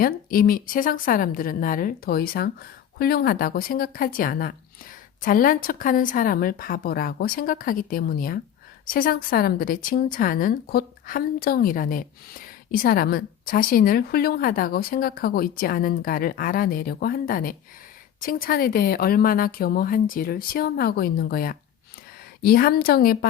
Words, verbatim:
이미 세상 사람들은 나를 더 이상 훌륭하다고 생각하지 않아. 잘난 척하는 사람을 바보라고 생각하기 때문이야. 세상 사람들의 칭찬은 곧 함정이라네. 이 사람은 자신을 훌륭하다고 생각하고 있지 않은가를 알아내려고 한다네. 칭찬에 대해 얼마나 겸허한지를 시험하고 있는 거야. 이 함정에